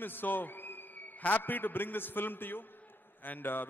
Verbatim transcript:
is so happy to bring this film to you, and uh,